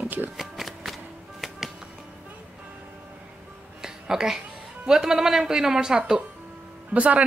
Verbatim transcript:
Thank you. Oke, okay. Buat teman-teman yang pilih nomor satu, besaran